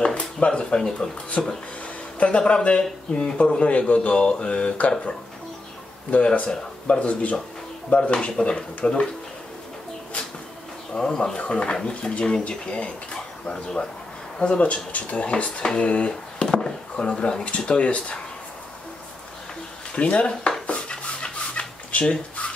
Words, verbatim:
Bardzo fajny produkt, super. Tak naprawdę porównuję go do CarPro, do Erasera. Bardzo zbliżony. Bardzo mi się podoba ten produkt. O, mamy hologramiki, gdzie niegdzie pięknie, bardzo ładnie. No zobaczymy, czy to jest yy, hologramik, czy to jest cleaner, czy